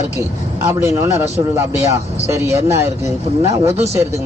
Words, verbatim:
இருக்கு அப்படின்னு ரசூலுல்லாஹ் அப்படியா சரி என்ன இருக்கு அப்படின்னா ஒது செய்யறதுக்கு